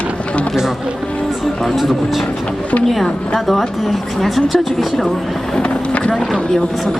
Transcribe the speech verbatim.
내가 말투도 고치. 본유야, 나 너한테 그냥 상처 주기 싫어. 그러니까 우리 여기서